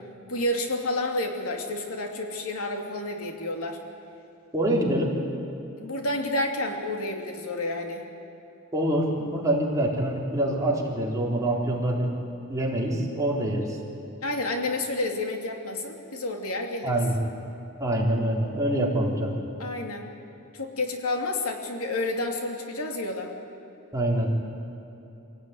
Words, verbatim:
Bu yarışma falan da yapıyorlar. İşte şu kadar çöp şişeyi araba falan hediye ediyorlar. Oraya gidelim. Buradan giderken uğrayabiliriz oraya hani. Olur. Buradan giderken hani biraz aç gideriz. Olmadı Afyon'da hani yemeyiz. Orada yeriz. Aynen, anneme söyleriz yemek yapmasın. Biz orada yer geliriz. Aynen. Aynen öyle. Öyle yapalım canım. Aynen. Çok geçe kalmazsak çünkü öğleden sonra çıkacağız yola. Aynen.